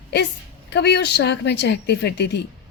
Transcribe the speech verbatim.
इस कभी उस शाख में चहकती फिरती थी।